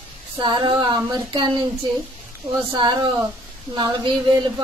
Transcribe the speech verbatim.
సారో America నుంచి ఓ సారో నలభై వేలు